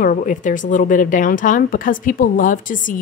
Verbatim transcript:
or if there's a little bit of downtime, because people love to see